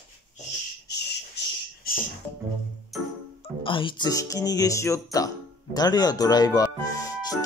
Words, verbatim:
あいつひき逃げしよった。誰やドライバー。